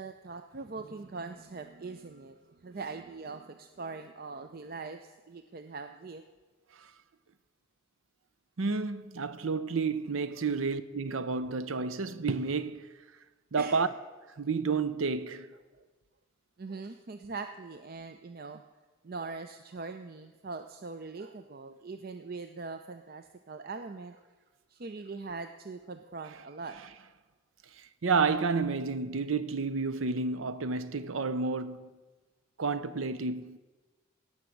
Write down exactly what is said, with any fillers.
A thought provoking concept, isn't it? The idea of exploring all the lives you could have lived. Hmm, absolutely. It makes you really think about the choices we make, the path we don't take. Mm-hmm, exactly. And, you know, Nora's journey felt so relatable. Even with the fantastical element, she really had to confront a lot. Yeah, I can imagine. Did it leave you feeling optimistic or more contemplative?